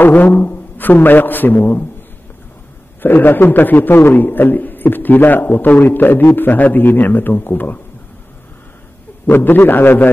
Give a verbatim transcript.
ثم يقسمهم. فإذا كنت في طور الابتلاء وطور التأديب فهذه نعمة كبرى. والدليل على ذلك